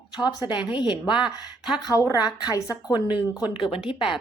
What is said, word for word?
ชอบแสดงให้เห็นว่าถ้าเขารักใครสักคนหนึ่งคนเกิดวันที่แปด